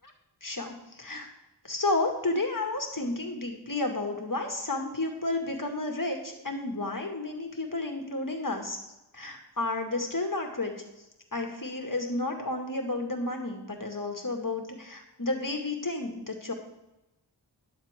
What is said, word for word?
Sure. So, today I was thinking deeply about why some people become a rich and why many people, including us, are they still not rich. I feel is not only about the money but is also about the way we think, the cho-